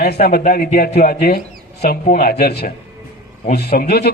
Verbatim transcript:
સાયન્સના બધા વિદ્યાર્થીઓ આજે સંપૂર્ણ હાજર છે. હું સમજુ છું